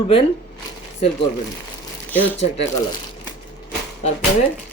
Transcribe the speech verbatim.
করবেন, সেল করবেন। এ হচ্ছে একটা কালার। তারপরে